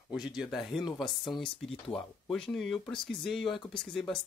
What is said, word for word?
Hoje é dia da renovação espiritual. Hoje eu pesquisei, olha que eu pesquisei bastante.